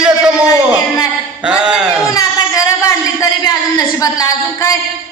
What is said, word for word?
आता घर बांधली तरी बी अजून नशिबातला अजून काय